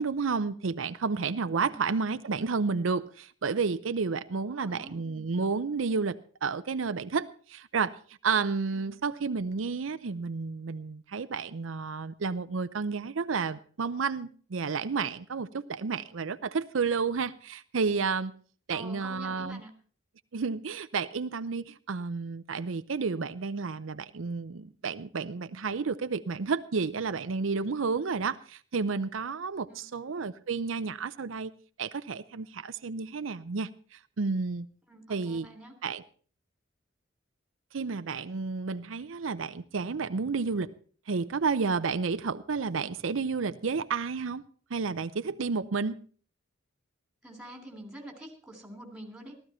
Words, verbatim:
đúng hông? Thì bạn không thể nào quá thoải mái cho bản thân mình được, bởi vì cái điều bạn muốn là bạn Ờ. muốn đi du lịch ở cái nơi bạn thích. Rồi, ờm, sau khi mình nghe á thì mình mình thấy bạn, ờ, là một người con gái rất là mong manh và lãng mạn, có một chút lãng mạn và rất là thích phiêu lưu ha. Thì, ờ, bạn, Ờ, công nhận đấy ờ, bạn ạ. bạn yên tâm đi, ờm, tại vì cái điều bạn đang làm là bạn, bạn bạn bạn thấy được cái việc bạn thích gì á là bạn đang đi đúng hướng rồi đó. Thì mình có một Ừm. số lời khuyên nho nhỏ sau đây, bạn có thể tham khảo xem như thế nào nha. Ừm, Ừm, ô kê thì bạn nhá. bạn khi mà bạn mình thấy á là bạn chán, bạn muốn đi du lịch, thì có bao giờ bạn nghĩ thử á là bạn sẽ đi du lịch với ai hông? Hay là bạn chỉ thích đi một mình? Thật ra ấy thì mình rất là thích cuộc sống một mình luôn ấy.